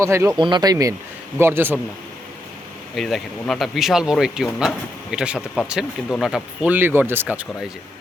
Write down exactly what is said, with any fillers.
কথা হলো ওন্নাটাই main, gorgeous ওন্না। এই যে দেখেন ওন্নাটা বিশাল বড় একটি ওন্না এটার সাথে পাচ্ছেন, কিন্তু ওন্নাটা ফুললি গর্জেস কাজ করা। এই যে